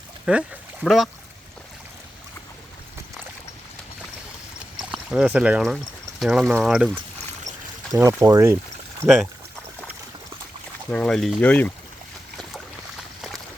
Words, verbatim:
ഏ ഇവിടെ വാ. രസമല്ലേ കാണാൻ ഞങ്ങളെ നാടും ഞങ്ങളെ പുഴയും അല്ലേ, ഞങ്ങളെ ലിയോയും